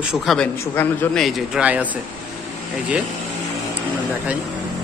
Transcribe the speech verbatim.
শুকাবেন, শুকানোর জন্য এই যে ড্রাই আছে, এই যে দেখাই।